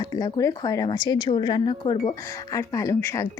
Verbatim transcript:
পাতলা করে খয়রা মাছের ঝোল রান্না করব আর পালং শাক